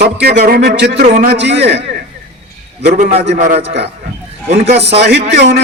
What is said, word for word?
सबके घरों में चित्र होना चाहिए ध्रुवनाथ जी महाराज का, उनका साहित्य होना